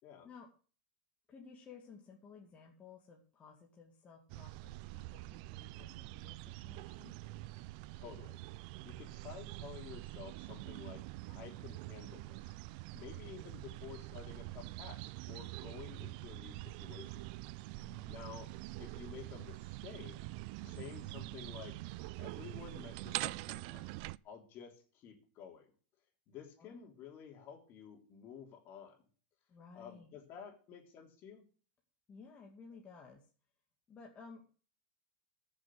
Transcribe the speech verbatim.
Now, could you share some simple examples of positive self talk people can use as a daily situation? Totally. You could try telling yourself something like, I can handle this. Maybe even before starting a tough task or going into a new situation. Now, if you make a mistake, saying something like, everyone messes up, I'll just keep going. This Oh, can really help you move on. Um, right. does that make sense to you? Yeah, it really does. But um,